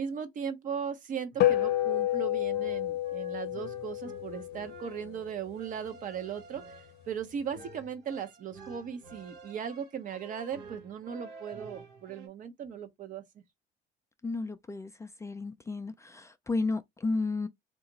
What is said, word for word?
Mismo tiempo, siento que no cumplo bien en en las dos cosas por estar corriendo de un lado para el otro, pero sí, básicamente las los hobbies y y algo que me agrade, pues no, no lo puedo, por el momento no lo puedo hacer. No lo puedes hacer, entiendo. Bueno, mm